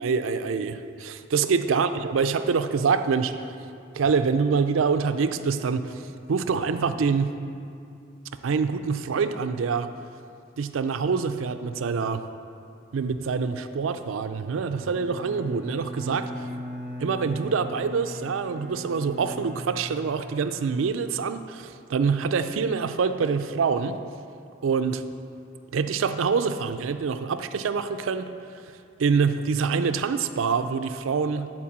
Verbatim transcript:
Ei, ei, ei. Das geht gar nicht, weil ich habe dir doch gesagt: „Mensch, Kerle, wenn du mal wieder unterwegs bist, dann ruf doch einfach den einen guten Freund an, der dich dann nach Hause fährt mit seiner mit mit seinem Sportwagen“, ne? Das hat er dir doch angeboten. Er hat doch gesagt, immer wenn du dabei bist, ja, und du bist immer so offen, du quatschst dann immer auch die ganzen Mädels an, dann hat er viel mehr Erfolg bei den Frauen und der hätte dich doch nach Hause fahren können. Er hätte dir noch einen Abstecher machen können in diese eine Tanzbar, wo die Frauen